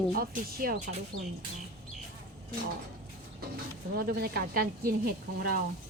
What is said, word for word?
Official ค่ะทุกคนค่ะผมมาดูบรรยากาศการกินเห็ดของเรา